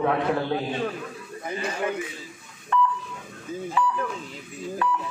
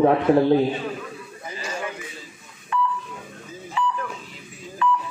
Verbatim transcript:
ರಾಜ್ಯದಲ್ಲಿ